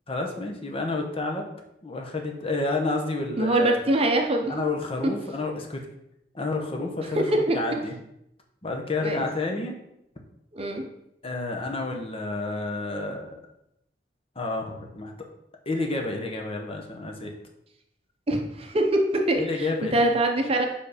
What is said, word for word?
خلاص ماشي، يبقى انا والثعلب واخدت آه انا قصدي وال ما هو البرسيم هياخد. انا والخروف انا وال- اسكتي، انا والخروف اخد الخروف يعدي، بعد كده ارجع ماشي. تاني. مم. آه انا وال اه آه، محت... ايه الاجابه، ايه الاجابه، يلا عشان أنا نسيت. ايه الاجابه، انت ايه الإجابة؟ هتعدي فعلا.